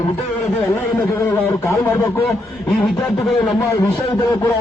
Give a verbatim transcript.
ಹುದ್ದೆಗಳಿಗೆ ಎಲ್ಲ ಇಲಾಖೆಗಳು ಅವರು ಕಾಲ್ ಮಾಡಬೇಕು. ಈ ವಿದ್ಯಾರ್ಥಿಗಳು ನಮ್ಮ ವಿಶ್ವವಿದ್ಯಾಲಯ ಕೂಡ